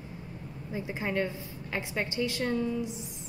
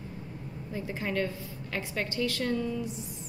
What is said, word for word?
like the kind of expectations